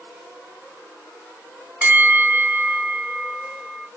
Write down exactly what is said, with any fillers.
(no speech)